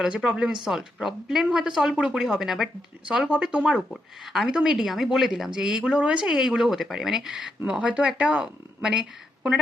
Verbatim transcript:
যে problem is solve, problem হয়তো solve পুরোপুরি হবে না, বাট সলভ হবে তোমার উপর। আমি তো মিডিয়া, আমি বলে দিলাম যে এইগুলো রয়েছে, এইগুলো হতে পারে, মানে হয়তো একটা মানে কোনো